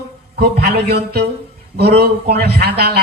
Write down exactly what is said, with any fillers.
খুব ভালো জন্তু, গরু কোনো সাদা